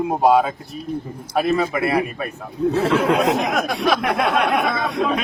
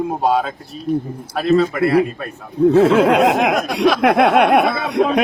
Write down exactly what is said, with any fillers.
ਮੁਬਾਰਕ ਜੀ, ਅਜੇ ਮੈਂ ਬੜਿਆ ਨਹੀਂ ਭਾਈ ਸਾਹਿਬ।